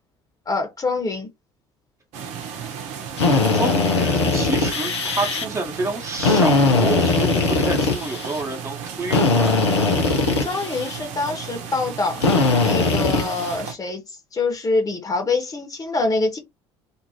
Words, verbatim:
呃，庄云。庄云其实他出现非常少，不太清楚有没有人能推出来。庄云是当时报道那个谁，就是李桃被性侵的那个记。